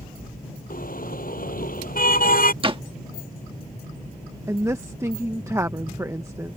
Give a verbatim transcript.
In this stinking tavern, for instance,